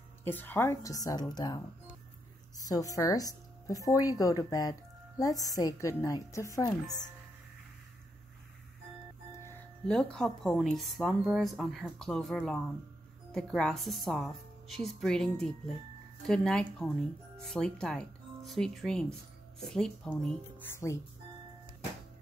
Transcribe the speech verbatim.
it's hard to settle down. So first, before you go to bed, let's say goodnight to friends. Look how Pony slumbers on her clover lawn. The grass is soft. She's breathing deeply. Good night, Pony. Sleep tight. Sweet dreams. Sleep, Pony. Sleep.